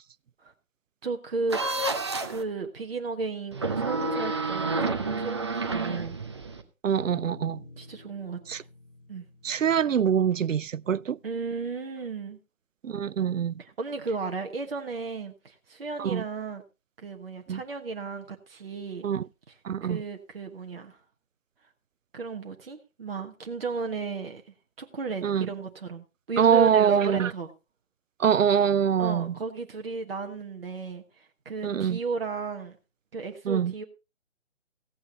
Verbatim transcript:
저 그 그 비긴 어게인 그 설거지할 때 틀어 놓거든요. 어어어어. 진짜 좋은 것 같아. 수 음. 수연이 모음집이 있을걸 또? 음. 음음음. 언니 그거 알아요? 예전에 어. 수연이랑 그 뭐냐 응. 찬혁이랑 같이 어. 어어. 그 그 뭐냐 그런 뭐지? 막 김정은의 초콜릿 응. 이런 것처럼 우영도현의 어. 러브레터. 어 어어어. 거기 둘이 나왔는데 그 응응. 디오랑 그 엑소 응. 디오